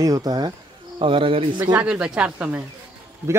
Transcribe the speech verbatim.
नहीं होता है। अगर अगर इसको बचा समय